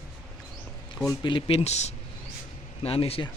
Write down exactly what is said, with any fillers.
Call Philippines. Naani siya.